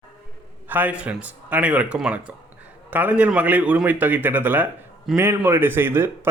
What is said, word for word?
Hi friends, அனைவருக்கும் வணக்கம். கலைஞர் மகளிர் உரிமை தொகை திட்டத்தில் மேல்முறையீடு செய்து